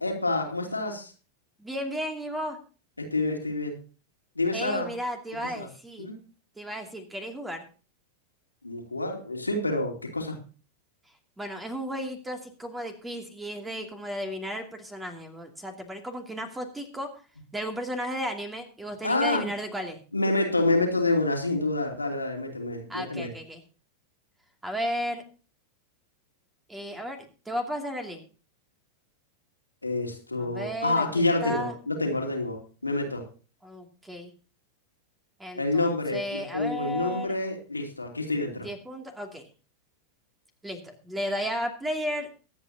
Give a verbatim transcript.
Epa, ¿cómo estás? Bien, bien, ¿y vos? Estoy bien, estoy bien. Dime Ey, nada. mira, te iba a Epa. decir, ¿Mm? te iba a decir, ¿querés jugar? ¿Y jugar? Sí, pero ¿qué cosa? Bueno, es un jueguito así como de quiz y es de como de adivinar el personaje. O sea, te ponen como que una fotico de algún personaje de anime y vos tenés que adivinar Ah, de cuál es. me meto, me meto de una, sin duda. Dale, dale, méteme, Ah, ok, ok, méteme. ok. A ver, eh, a ver, te voy a pasar el link. A Esto. ver, Ah, aquí aquí ya lo tengo. está. Lo tengo, lo tengo. Me meto. Ok, El nombre, entonces, le a pongo el ver, nombre. Listo, aquí estoy diez dentro. puntos, ok, listo. Le doy a player